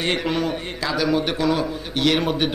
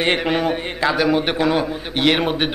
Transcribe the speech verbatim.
কোনো কাজের মধ্যে কোনো ইয়ের মধ্যে